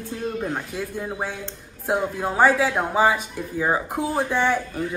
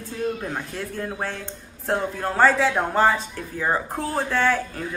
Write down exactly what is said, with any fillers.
YouTube and my kids get in the way. So if you don't like that, don't watch. If you're cool with that and